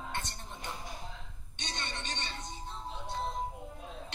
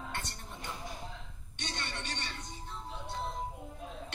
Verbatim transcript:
味の素。